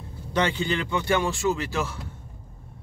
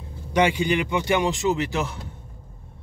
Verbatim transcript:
Dai che gliele portiamo subito.